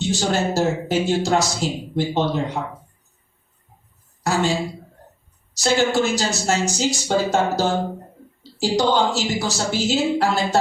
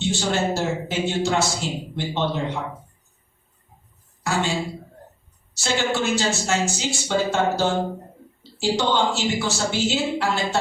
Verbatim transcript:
you surrender and you trust Him with all your heart. Amen. Second Corinthians nine six, balik tayo doon. Ito ang ibig kong sabihin, ang nagtatapos